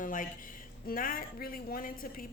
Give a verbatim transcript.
like not really wanting to people